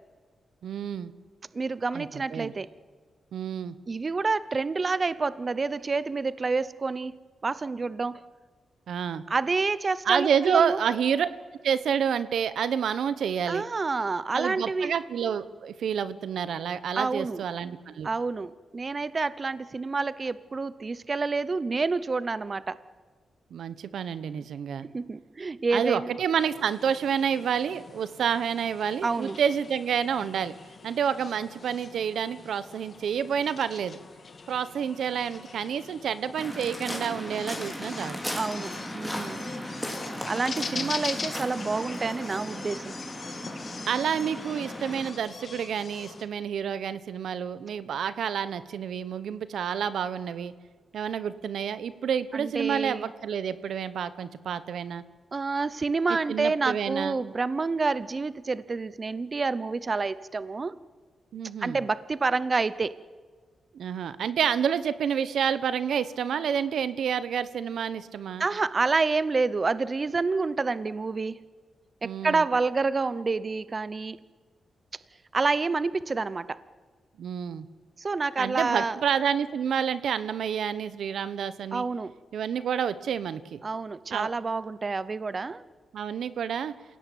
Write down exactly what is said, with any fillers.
హ్మ్. మీరు అయ్య బాబోయ్! గమనించినట్లయితే. హ్మ్. ఇవి గూడా ట్రెండ్ లాగా అయిపోతుంది. అదేదో చేతి మీద ఇట్లా వేసుకొని వాసన చూడడం. ఆ! అదే చేష్టాలు అదేదో పిల్లలు ఆ హీరో చేసాడు అంటే అది మనం ఆ! చెయ్యాలి. అది అలాంటివి గొప్పగా ఫీలవు ఫీలవుతున్నారు. అలా అలా అవును. చేస్తూ అలాంటి పనులు. అవును. నేనైతే అట్లాంటి సినిమాలకి ఎప్పుడూ తీసుకెళ్ళలేదు. నేను చూడననమాట. మంచి పనండి నిజంగా. అది ఏదైనా ఒక్కటి మనకి సంతోషమైనా ఇవ్వాలి, ఉత్సాహమైనా ఇవ్వాలి, అవును. ఉత్తేజితంగా అయినా ఉండాలి. అంటే ఒక మంచి పని చేయడానికి ప్రోత్సహిం చెయ్యపోయినా పర్లేదు. ప్రోత్సహించేలా అంటే కనీసం చెడ్డ పని చేయకుండా ఉండేలా చూసినా చాలు. అవును. హ్మ్. అలాంటి సినిమాలైతే చాలా బాగుంటాయని నా ఉద్దేశం. అలా మీకు ఇష్టమైన దర్శకుడు గాని, ఇష్టమైన హీరో గాని సినిమాలు మీకు బాగా అలా నచ్చినవి, ముగింపు చాలా బాగున్నవి ఏమన్నా గుర్తున్నాయా? ఇప్పుడు ఇప్పుడు అంటే సినిమాలే అవ్వక్కర్లేదు. ఎప్పుడువైనా పా కొంచెం పాతవైనా, ఆహ్, సినిమా మీ అంటే నాకు చిన్నప్పుడువైనా. 'బ్రహ్మం' గారి జీవిత చరిత్ర తీసిన 'ఎన్టీఆర్' మూవీ చాలా ఇష్టము. హుహు. అంటే భక్తి పరంగా అయితే. ఆహా! అంటే అందులో చెప్పిన విషయాల పరంగా ఇష్టమా? లేదంటే 'ఎన్టీఆర్' గారి సినిమా అని ఇష్టమా? అహా! అలా ఏం లేదు. అది రీజన్‌గా ఉంటదండి మూవీ. ఎక్కడ హ్మ్. వల్గర్‌గా ఉండేది కానీ, అలా ఏం అనిపిచ్చదనమాట. హ్మ్. సో, అంటే నాకలా భక్తి ప్రాధాన్య సినిమాలంటే 'అన్నమయ్య' అని, 'శ్రీరామదాస్' అని అవును. ఇవన్నీ కూడా వచ్చాయి మనకి. అవును. అవ్ చాలా బాగుంటాయి అవి గూడా. అవన్నీ కూడా